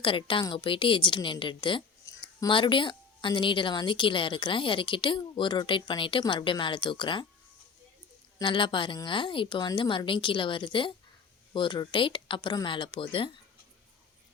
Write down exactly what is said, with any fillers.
கரெக்டாக அங்கே போயிட்டு எஜ்ஜில் நின்றுடுது. மறுபடியும் அந்த நீடில் வந்து கீழே இறக்குறேன். இறக்கிட்டு ஒரு ரொட்டேட் பண்ணிவிட்டு மறுபடியும் மேலே தூக்குறேன். நல்லா பாருங்கள், இப்போ வந்து மறுபடியும் கீழே வருது, ஒரு ரொட்டேட், அப்புறம் மேலே போகுது.